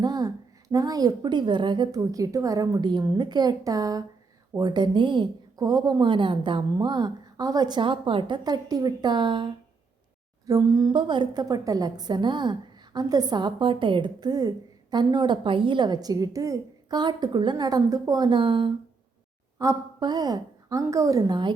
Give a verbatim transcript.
நான் எப்படி விறக தூக்கிட்டு வர முடியும்னு கேட்டா. உடனே கோபமான அந்த அம்மா அவ சாப்பாட்டை தட்டி விட்டா. ரொம்ப வருத்தப்பட்ட லக்ஷனா அந்த சாப்பாட்டை எடுத்து தன்னோட பையில் வச்சுக்கிட்டு காட்டுக்குள்ளே நடந்து போனா. அப்போ அங்கே ஒரு நாய்